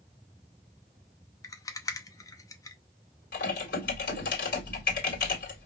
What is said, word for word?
(no speech)